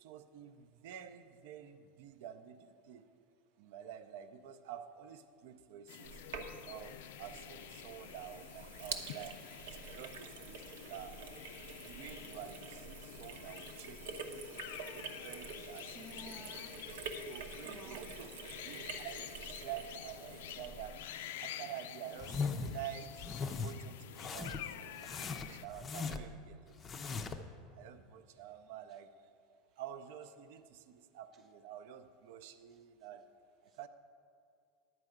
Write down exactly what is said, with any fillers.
it was a very, very big and major thing in my life, like because I've always prayed for it since um, I've seen someone that was like, um, like I don't know if you that the way you are is someone that will change very good at so yeah, yeah, that after that day I don't like going to I don't watch Alma like I was just needing to see this happiness. I was just blushing and I can't